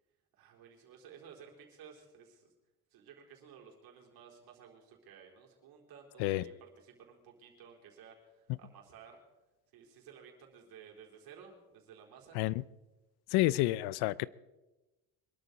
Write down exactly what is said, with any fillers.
Ah, buenísimo. Eso, eso de hacer pizzas es, yo creo que es uno de los planes más, más a gusto que hay, ¿no? Se juntan, todos ahí Sí. participan un poquito, aunque sea amasar. Sí, sí se la avientan desde, desde cero, desde la masa. En- sí, sí, o sea, que